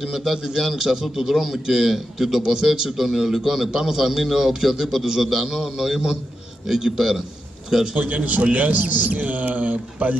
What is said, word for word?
Μετά τη διάνοιξη αυτού του δρόμου και την τοποθέτηση των αιωλικών επάνω θα μείνει οποιοδήποτε ζωντανό νοήμων εκεί πέρα. Ευχαριστώ. Ο Γιάννης Σολιάς, πάλι